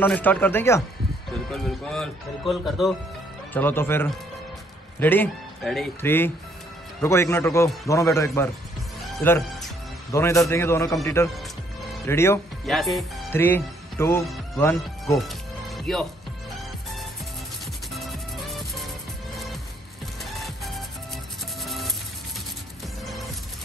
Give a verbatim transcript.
Start कर दें क्या? बिल्कुल बिल्कुल बिल्कुल कर दो। चलो तो फिर रेडी रेडी थ्री। रुको एक मिनट रुको, दोनों बैठो एक बार इधर, दोनों इधर देंगे, दोनों कंप्यूटर रेडी हो? Yes. Three to one go. Yo